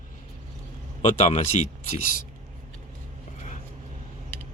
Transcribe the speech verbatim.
Võtame siit siis